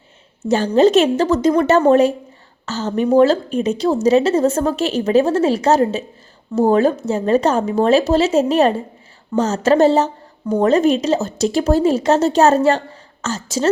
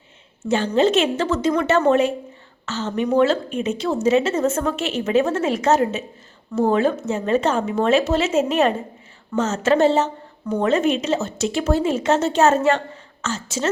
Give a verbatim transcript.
ഞങ്ങൾക്ക് എന്ത് ബുദ്ധിമുട്ടാ മോളെ. ആമിമോളും ഇടയ്ക്ക് ഒന്ന് രണ്ട് ദിവസമൊക്കെ ഇവിടെ വന്ന് നിൽക്കാറുണ്ട്. മോളും ഞങ്ങൾക്ക് ആമിമോളെ പോലെ തന്നെയാണ്. മാത്രമല്ല മോള് വീട്ടിൽ ഒറ്റയ്ക്ക് പോയി നിൽക്കാന്നൊക്കെ അറിഞ്ഞാൽ അച്ഛനും